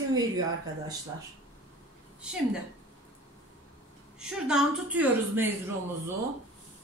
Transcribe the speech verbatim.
veriyor arkadaşlar. Şimdi şuradan tutuyoruz mezrumuzu.